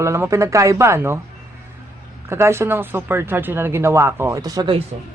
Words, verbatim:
Wala namang pinagkaiba, no? Kagaya siya ng supercharger na ginawa ko. Ito siya guys, eh.